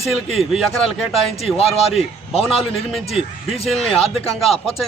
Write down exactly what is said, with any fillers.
బీసీలకి వెయ్యి ఎకరాలు కేటాయించి వారి వారి భవనాలు నిర్మించి బీసీలని ఆర్థికంగా ప్రోత్సహించాలి.